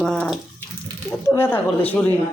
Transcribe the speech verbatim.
এত ব্যথা করলে শরীর